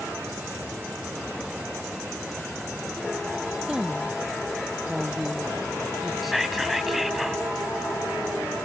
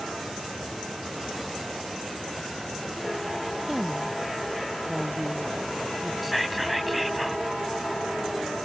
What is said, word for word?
Hmm. Gonna be. Hey, can I keep him?